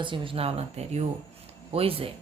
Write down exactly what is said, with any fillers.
Fazíamos na aula anterior? Pois é,